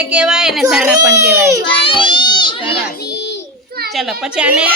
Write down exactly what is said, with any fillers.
કહેવાય અને ધાણા પણ કહેવાય. સરસ. ચલો પછી આને